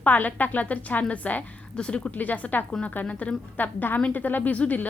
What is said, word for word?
पालक टाकला तर छानच आहे, दुसरी कुठली जास्त टाकू नका. नंतर दहा मिनटं त्याला भिजू दिलं.